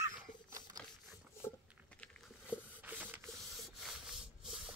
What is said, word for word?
(no speech)